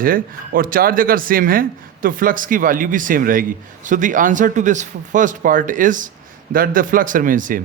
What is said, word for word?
है और चार्ज अगर सेम है तो फ्लक्स की वैल्यू भी सेम रहेगी. So the answer to this first part is that the flux remain same.